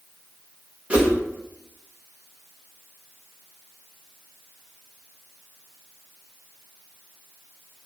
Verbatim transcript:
(no speech)